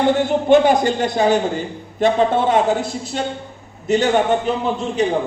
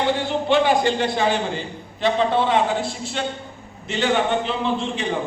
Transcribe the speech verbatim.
मध्ये जो पट असेल त्या शाळेमध्ये त्या पटावर आधारित शिक्षक दिले जातात किंवा मंजूर केले जातात।